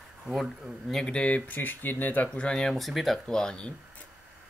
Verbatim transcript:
od někdy příští dny, tak už ani nemusí být aktuální.